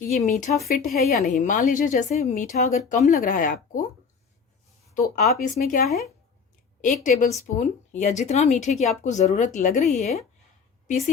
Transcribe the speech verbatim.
कि ये मीठा फिट है या नहीं। मान लीजिए जैसे मीठा अगर कम लग रहा है आपको, तो आप इसमें क्या है, एक टेबल स्पून या जितना मीठे की आपको ज़रूरत लग रही है, पीसी